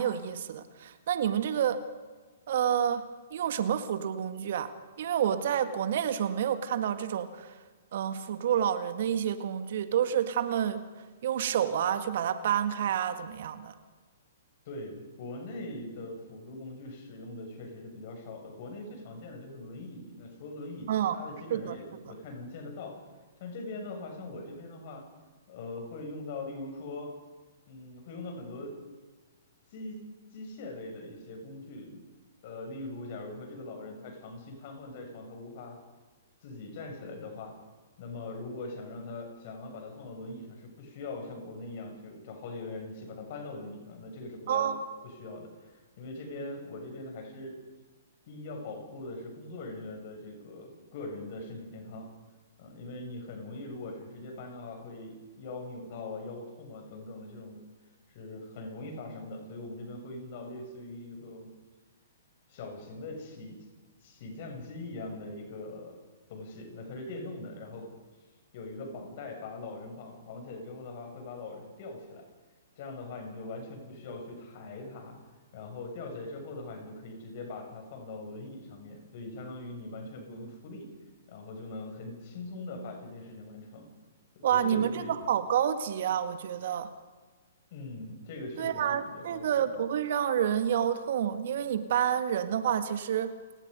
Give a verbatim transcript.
有意思的。那你们这个呃用什么辅助工具啊？因为我在国内的时候没有看到这种呃辅助老人的一些工具，都是他们用手啊去把它搬开啊，怎么样的？对，国内的辅助工具使用的确实是比较少的。国内最常见的就是轮椅，那除了轮椅，其他的嗯，基本上是的，也是的。不太能见得到。像这边的话，像我这边的话，呃，会用到，例如说，嗯，会用到很多机机械类的一些工具，呃，例如，假如说这个老人他长期瘫痪在床，他无法自己站起来的话，那么如果想让他想要把他放到轮椅上，是不需要像国内一样，就找好几个人一起把他搬到轮椅上，那这个是不要的，不哦，需要的，因为这边我这边的还是第一要保护的是工作人员的这个个人的身体健康。呃，因为你很容易，如果是直接搬的话，会腰扭到啊、腰痛啊等等的这种是很容易发生的，所以我们这边会用到类似于一个小型的起起降机一样的一个东西，那它是电动的，然后有一个绑带把老人绑绑起来之后的话，会把老人吊起来，这样的话你就完全不需要去抬它，然后吊起来之后的话，你就可以直接把它放到轮椅上面，所以相当于你完全不用出力，然后就能很轻松的把这件事情完成。所哇，以这个你们这个好是，高级啊，我觉得。嗯，这个是对啊，国内比较这个不会让人腰痛，因为你搬人的话，其实